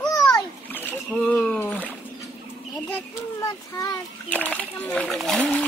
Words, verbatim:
देखो